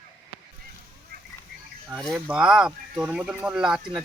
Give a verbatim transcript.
আরে বাপ, তোর মতন মোর লাতি না